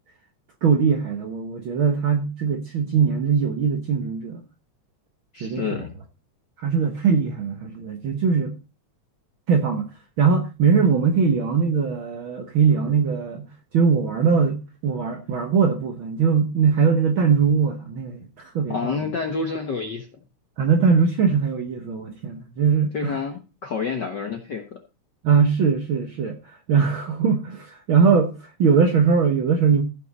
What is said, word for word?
够厉害的。我我觉得他这个是今年的有力的竞争者，绝对是，他是个太厉害了，他是个就就是太棒了。然后没事，我们可以聊那个，可以聊那个，就是我玩到我玩玩过的部分，就那还有那个弹珠，我操，那个特别啊，那弹珠真的很有意思啊，那弹珠确实很有意思，我天哪，就是非常考验两个人的配合啊，是是是，然后然后有的时候有的时候你。